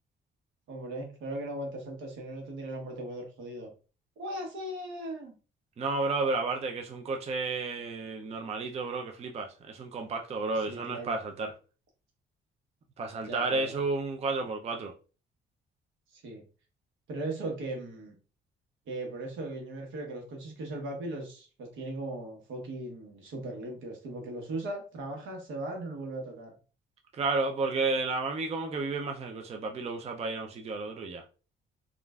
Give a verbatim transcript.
Hombre, claro que no aguanta salto, si no, no tendría el amortiguador jodido. ¡Guasa! No, bro, pero aparte que es un coche normalito, bro, que flipas. Es un compacto, bro, Sí, eso no es para claro. saltar. Para Ya, saltar es claro. un cuatro por cuatro. Sí. Pero eso que, mm, que por eso que yo me refiero a que los coches que usa el papi los, los tiene como fucking súper limpios. Tipo que los usa, trabaja, se va, no lo vuelve a tocar. Claro, porque la mami como que vive más en el coche. El papi lo usa para ir a un sitio al otro y ya.